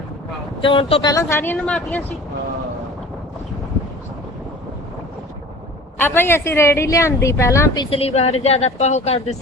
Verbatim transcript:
ਚੋਣ ਤੋਂ ਪਹਿਲਾਂ ਸਾਰੀਆਂ ਨਮਾਤੀਆਂ ਸੀ। ਆ ਭਾਈ ਅਸੀਂ ਰੇੜੀ ਲਿਆਂਦੀ ਪਹਿਲਾਂ ਪਿਛਲੀ ਵਾਰ ਜਦ ਆਪਾਂ ਉਹ ਕਰਦੇ